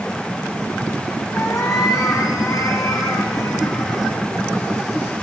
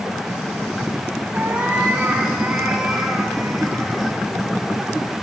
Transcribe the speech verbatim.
(no speech)